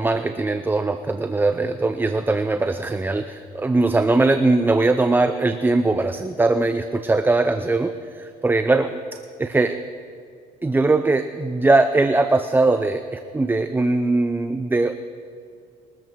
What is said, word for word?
que tienen todos los cantantes de reggaetón, y eso también me parece genial. O sea, no me, me voy a tomar el tiempo para sentarme y escuchar cada canción, porque claro, es que yo creo que ya él ha pasado de, de un... De,